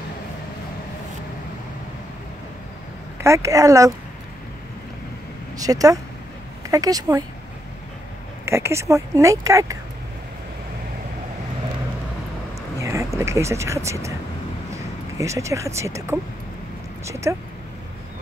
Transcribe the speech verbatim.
Kijk, hallo. Zitten. Kijk eens mooi. Kijk eens mooi. Nee, kijk. Ja, ik wil ik eerst dat je gaat zitten. Eerst dat je gaat zitten. Kom. Zitten.